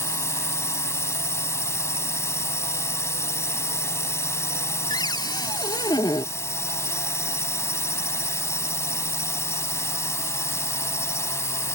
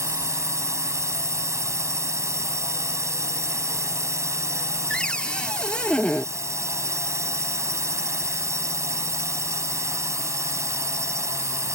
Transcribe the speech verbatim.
(no speech)